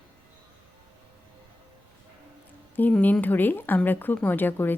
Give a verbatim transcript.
তিন দিন ধরে আমরা খুব মজা করেছি।